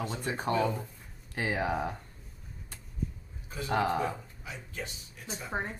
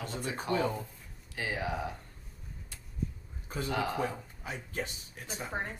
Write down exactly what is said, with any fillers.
what's it called? Quill. A, uh... Because of the uh, quill. I guess it's the that. furnace?